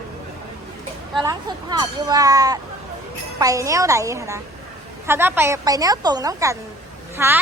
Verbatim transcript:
กำลังคิดภาพอยู่ว่าไปแนวใดนะถ้าจะไปไปแนวตรงน้ำกันท้า